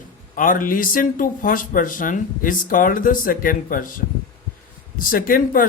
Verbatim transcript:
or listen to first person is called the second person. The second person